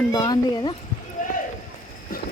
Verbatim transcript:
బాగుంది కదా.